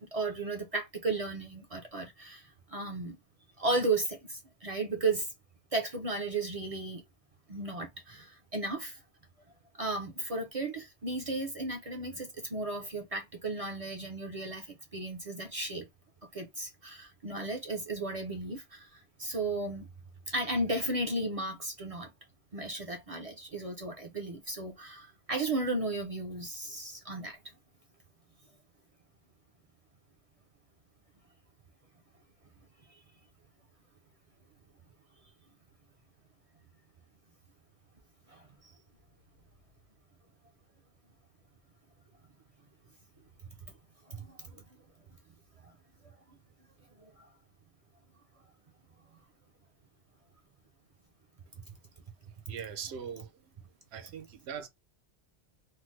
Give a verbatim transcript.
or you know the practical learning, or or um, all those things, right? Because textbook knowledge is really not enough um, for a kid these days in academics. It's, it's more of your practical knowledge and your real life experiences that shape a kid's knowledge, is, is what I believe. So and, and definitely marks do not measure that knowledge, is also what I believe. So I just wanted to know your views on that. Yeah, so I think that's